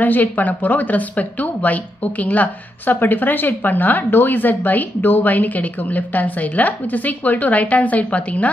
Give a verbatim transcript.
differentiate பண்ண போறோம் with respect to y. ஓகேங்களா? சோ அப்ப differentiate பண்ணா dou z by dou y னு கிடைக்கும் left hand sideல, which is equal to right hand side பாத்தீங்கன்னா